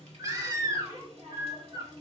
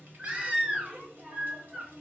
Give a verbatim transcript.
(no speech)